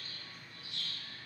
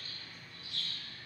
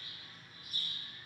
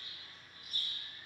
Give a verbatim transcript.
(no speech)